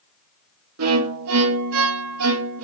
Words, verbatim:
(no speech)